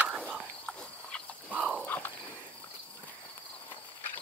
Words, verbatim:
Wow.